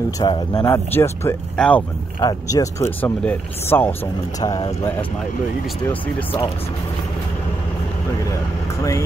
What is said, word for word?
New tires, man. I just put Alvin. I just put some of that sauce on them tires last night. Look, you can still see the sauce. Look at that, clean.